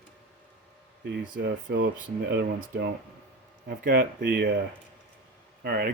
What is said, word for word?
these uh, Phillips and the other ones don't. I've got the, uh, alright,